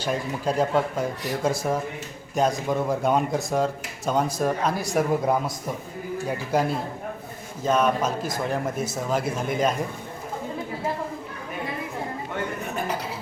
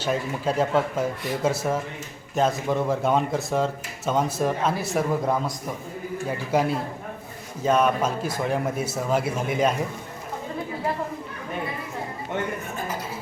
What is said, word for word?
शाळेचे मुख्याध्यापक पेवकर सर, त्याचबरोबर गावणकर सर, चव्हाण सर आणि सर्व ग्रामस्थ या ठिकाणी या पालखी सोहळ्यामध्ये सहभागी झालेले आहेत.